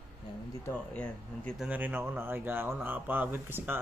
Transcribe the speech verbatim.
Yan, nandito, yan, nandito na rin ako, nakaiga ako, nakapagod kasi ka